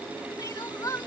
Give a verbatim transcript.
(no speech)